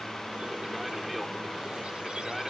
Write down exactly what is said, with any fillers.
Hit the guide and wheel. Hit the guide.